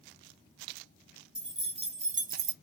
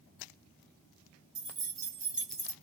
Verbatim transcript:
(no speech)